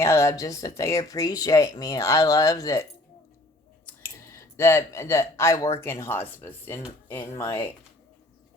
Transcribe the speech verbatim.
I love just that they appreciate me. I love that that that I work in hospice in in my